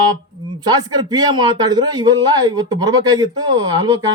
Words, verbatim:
ಶಾಸಕರು P M ಮಾತಾಡಿದ್ರು, ಇವೆಲ್ಲ ಇವತ್ತು ಬರ್ಬೇಕಾಗಿತ್ತು. ಅಲ್ವಾ?